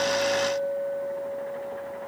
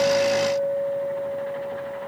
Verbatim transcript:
(no speech)